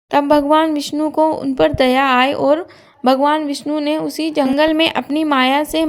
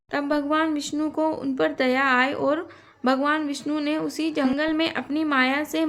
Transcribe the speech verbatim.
तब भगवान विष्णु को उन पर दया आई और भगवान विष्णु ने उसी जंगल में अपनी माया से